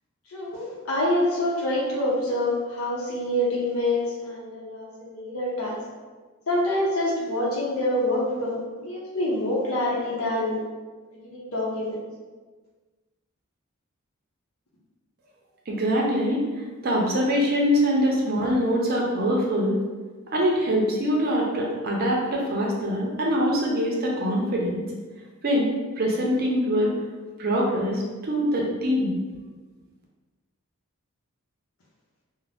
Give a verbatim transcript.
True, I also try to observe how senior teammates handle uh, similar tasks. Sometimes just watching their workflow gives me more clarity than reading documents. Exactly. The observations and the small notes are powerful and it helps you to ad- adapt faster and also gives the confidence when presenting your progress to the team.